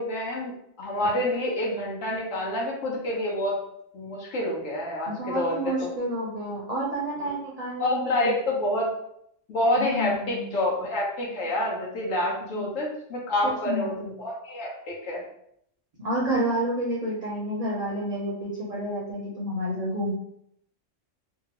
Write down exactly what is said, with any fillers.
हो गए हैं, हमारे लिए एक घंटा निकालना भी खुद के लिए बहुत मुश्किल हो गया है आज के बहुत दौर ही पे तो। मुश्किल हो गया है और पता टाइम निकालना वर्क भी। लाइफ तो बहुत बहुत ही हम्म। हैप्टिक जॉब हैप्टिक है यार, जैसे लैब जो होते हैं जिसमें काम सच कर रहे होते हैं, में। बहुत ही हैप्टिक है। और घर वालों के लिए कोई टाइम नहीं, घर वाले मेरे पीछे पड़े रहते हैं कि तुम हमारे साथ घूम।